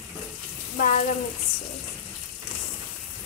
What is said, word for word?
బాగా మిక్స్ చేసి